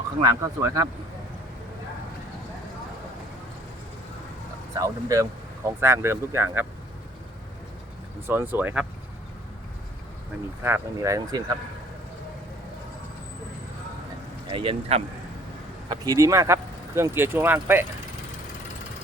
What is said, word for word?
ข้างหลังก็สวยครับเสาเดิมๆโครงสร้างเดิมทุกอย่างครับโซนสวยครับไม่มีคราบไม่มีอะไรทั้งสิ้นครับแอร์เย็นฉ่ำขับขี่ดีมากครับเครื่องเกียร์ช่วงล่างเป๊ะ